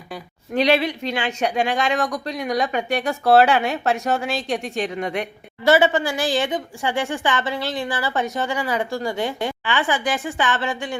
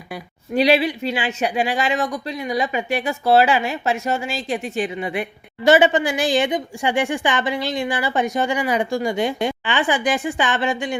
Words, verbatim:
നിലവിൽ ഫിനാൻഷ്യ ധനകാര്യ വകുപ്പിൽ നിന്നുള്ള പ്രത്യേക സ്ക്വാഡാണ് പരിശോധനയ്ക്ക് എത്തിച്ചേരുന്നത്. അതോടൊപ്പം തന്നെ ഏത് തദ്ദേശ സ്ഥാപനങ്ങളിൽ നിന്നാണോ പരിശോധന നടത്തുന്നത് ആ തദ്ദേശ സ്ഥാപനത്തിൽ